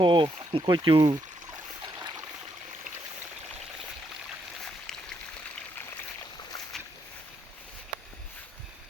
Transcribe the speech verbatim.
Ô, cô chú.